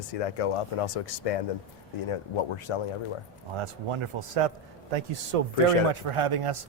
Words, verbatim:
see that go up and also expand and you know what we're selling everywhere. Oh, that's wonderful, Seth. Thank you so very Appreciate much it. for having us.